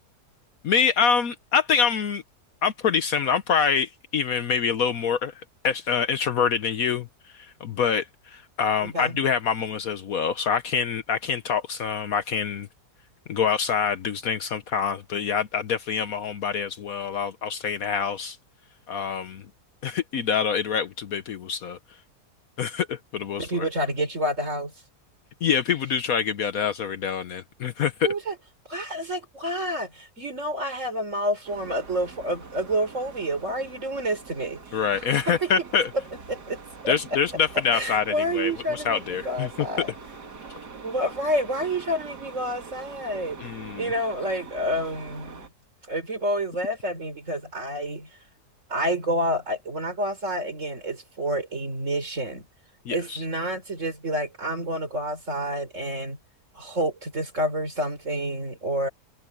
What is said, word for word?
Me, um, I think I'm I'm pretty similar. I'm probably even maybe a little more ex- uh, introverted than you, but um, I Okay. do have my moments as well. So I can I can talk some. I can go outside, do things sometimes. But yeah, I, I definitely am a homebody as well. I'll I'll stay in the house. Um, you know, I don't interact with too many people, so for the Do most people part, try to get you out the house? yeah, people do try to get me out of the house every now and then. People try. Why? It's like why? You know I have a malform aggloph- agoraphobia. Why are you doing this to me? Right. Why are you doing There's there's this? nothing outside Why are anyway. you trying What's to out make me there? go outside? What, right? Why are you trying to make me go outside? You Mm, know, like um, people always laugh at me because I I go out I, when I go outside again. It's for a mission. It's yes. not to just be like I'm going to go outside and hope to discover something or